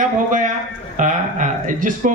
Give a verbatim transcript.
हो गया आ, आ, जिसको